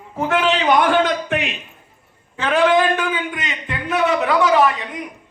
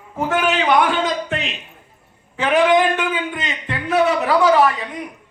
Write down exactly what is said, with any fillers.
குதிரை வாகனத்தை பெற வேண்டும் என்று தென்னவ பிரமராயன்